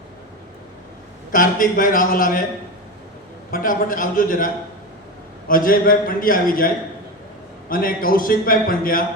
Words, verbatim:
કાર્તિકભાઈ રાવલ આવે, ફટાફટ આવજો જરા. અજયભાઈ પંડ્યા આવી જાય અને કૌશિકભાઈ પંડ્યા